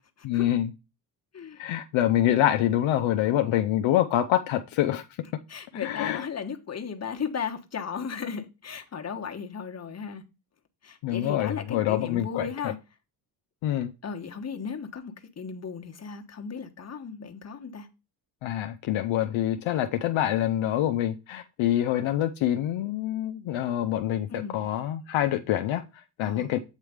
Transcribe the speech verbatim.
Ừm. Giờ mình nghĩ lại thì đúng là hồi đấy bọn mình đúng là quá quắt thật sự. Người ta nói là nhất quỷ nhì ba, thứ ba học trò mà, hồi đó quậy thì thôi rồi ha. Vậy Đúng thì rồi, đó là cái hồi kỷ đó bọn niệm mình vui quậy ha. thật. Ừm. Ờ, vậy hông biết nếu mà có một cái kỷ niệm buồn thì sao? Không biết là có hông? Bạn có hông ta? À, kỷ niệm buồn thì chắc là cái thất bại lần đó của mình. Thì hồi năm lớp chín, ờ, bọn mình sẽ Ừm. có hai đội tuyển nhá, là những Ờ. cái